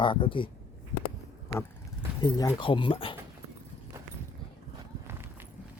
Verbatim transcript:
ปากก็ทีครับยางคมอ่ะ